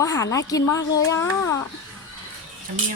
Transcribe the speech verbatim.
อาหารน่ากินมากเลยอ่ะ